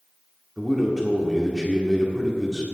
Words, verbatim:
The widow told me that she had made a pretty good